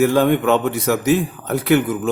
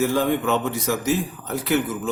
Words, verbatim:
எல்லாமே properties of the alkyl குரூப்ல